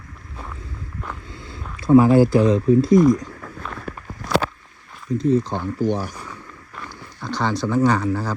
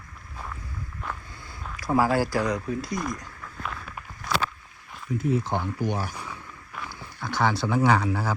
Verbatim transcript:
เข้ามาก็จะเจอพื้นที่พื้นที่ของตัวอาคารสำนักงานนะครับ